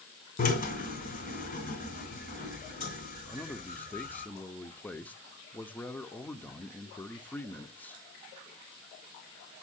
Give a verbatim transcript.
Another beefsteak, similarly placed, was rather overdone in thirty-three minutes.